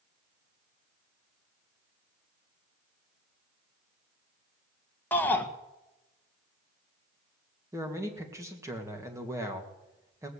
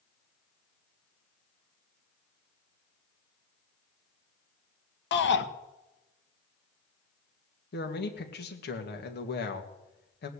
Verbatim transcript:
There are many pictures of Jonah and the whale, and